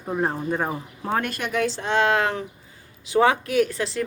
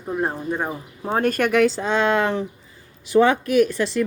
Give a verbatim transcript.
Tulaw na raw. Mao ni siya guys ang suwaki sa Cebu.